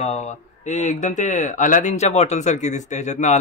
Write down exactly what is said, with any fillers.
एकदम ते अलादीनच्या बॉटल सारखी दिसते ह्याच्यात.